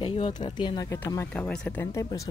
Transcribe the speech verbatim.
Hay otra tienda que está marcada de setenta y por eso